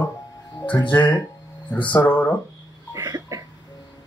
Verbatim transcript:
tujye i Rusororo